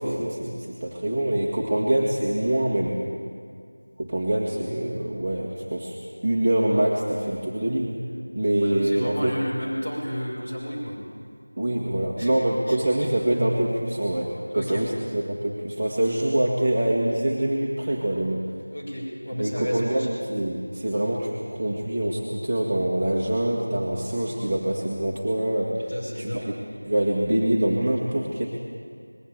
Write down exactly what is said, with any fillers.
C'est non, c'est c'est pas très grand. Et Copangan, c'est moins même. Copangan, c'est, euh, ouais, je pense, une heure max, t'as fait le tour de l'île. Ouais, donc c'est Mais en vraiment fait, le, le même temps que qu'au Samui, quoi. oui, voilà. Non, bah, Koh Samui, ça peut être un peu plus en vrai. Koh Ok, Samui, ça peut être un peu plus. Enfin, ça se joue à, que- à une dizaine de minutes près, quoi. Mais bon. ok. Ouais, bah Mais ça reste Kopangan, possible. c'est c'est vraiment, tu conduis en scooter dans la jungle, t'as un singe qui va passer devant toi, Putain, c'est tu vas aller, énorme. tu vas aller te baigner dans n'importe quel